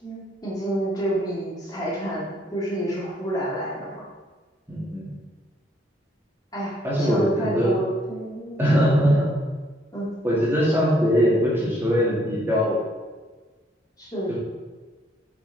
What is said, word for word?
毕竟这笔财产就是也是忽然来的嘛。哎，希望但是我觉得，赚多，对，嗯，我觉得上学也不只是为了低调，是。